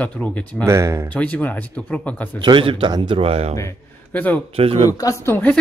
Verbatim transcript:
들어오겠지만 네. 저희 집은 아직도 프로판 가스를 저희 집도 안 들어와요. 네. 그래서 저희 집은 그 가스통 회색